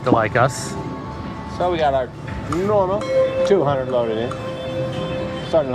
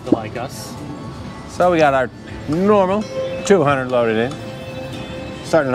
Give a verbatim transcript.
like us. So we got our normal two hundred loaded in. Starting